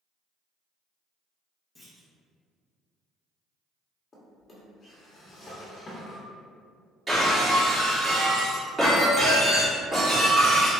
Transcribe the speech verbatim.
(no speech)